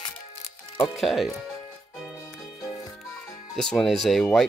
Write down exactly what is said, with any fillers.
Okay. This one is a white